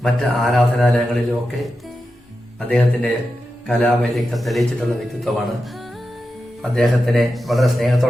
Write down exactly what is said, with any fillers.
മറ്റ് ആരാധനാലയങ്ങളിലും ഒക്കെ അദ്ദേഹത്തിന്റെ കലാമേന്യത്തെ തെളിയിച്ചിട്ടുള്ള വ്യക്തിത്വമാണ്. അദ്ദേഹത്തിനെ വളരെ സ്നേഹത്തോടെ